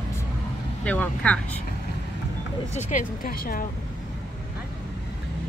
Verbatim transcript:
They want cash. Let's just get some cash out.